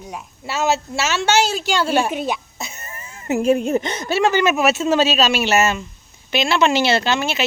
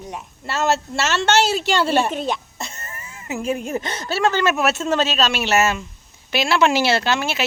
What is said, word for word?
இல்ல நான் நான் தான் இருக்கேன் அதுல இருக்கறியா இங்க இருக்குது பெரியமா பெரியமா இப்ப வச்சிருந்த மாதிரியே காமிங்களே. இப்போ என்ன பண்ணீங்க அதை காமிங்க.